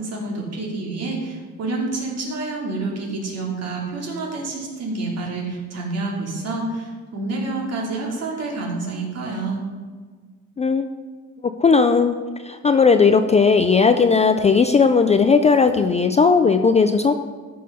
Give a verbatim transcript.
성을 높이기 위해 고령층 친화형 의료기기 지원과 표준화된 시스템 개발을 장려하고 있어 동네 병원까지 확산될 가능성이 커요. 음, 그렇구나. 아무래도 이렇게 예약이나 대기 시간 문제를 해결하기 위해서 외국에서